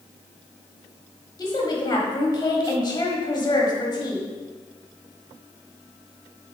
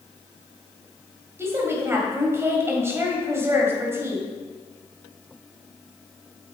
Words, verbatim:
He said we could have fruitcake and cherry preserves for tea.